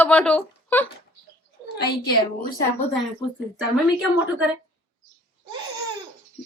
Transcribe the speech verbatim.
મોટું અહીં કેવું છે બધાને પૂછ્યું તાર મમ્મી કેમ મોટું કરે